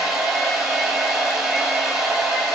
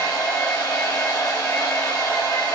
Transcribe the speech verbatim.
(no speech)